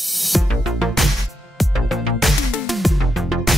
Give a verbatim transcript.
(no speech)